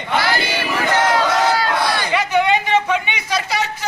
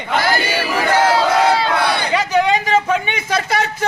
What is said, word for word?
या देवेंद्र फडणवीस सरकारचं